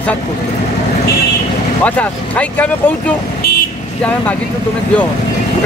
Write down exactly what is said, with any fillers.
अच्छा कहीं आम कहूँ जे आम मागिचु तुम्हें दियो